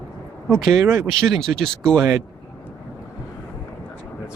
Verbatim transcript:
Okay, right, we're shooting, so just go ahead.